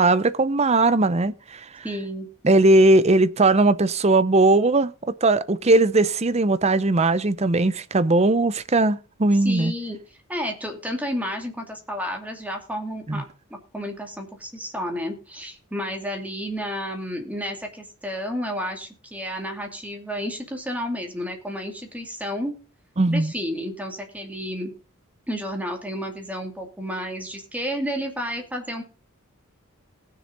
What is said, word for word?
palavra como uma arma, né? Sim. Ele, ele torna uma pessoa boa, ou tor- o que eles decidem botar de imagem também fica bom ou fica ruim, né? Sim, é, tu- tanto a imagem quanto as palavras já formam uma, uma comunicação por si só, né? Mas ali na, nessa questão, eu acho que é a narrativa institucional mesmo, né? Como a instituição Uhum. define. Então, se aquele jornal tem uma visão um pouco mais de esquerda, ele vai fazer um